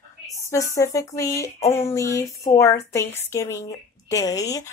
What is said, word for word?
specifically only for Thanksgiving Day.